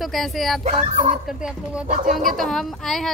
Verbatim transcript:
तो कैसे आप सब, उम्मीद करते हैं आप लोग बहुत अच्छे होंगे। तो हम आए हैं